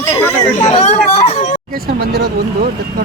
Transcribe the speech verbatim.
ಮಂದಿರೋದು ಒಂದು